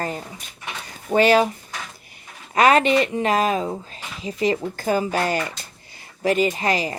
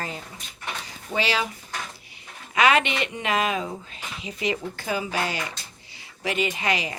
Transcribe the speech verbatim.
Well, I didn't know if it would come back, but it has.